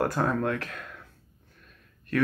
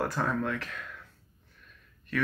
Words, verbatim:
all the time. Like,